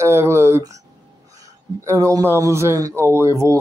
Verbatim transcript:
erg leuk. En de opnames zijn al in volle